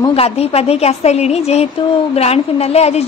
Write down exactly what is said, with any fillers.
मु गाधे पाधे के आसाइली जेहेतु ग्रांड फिनाले आज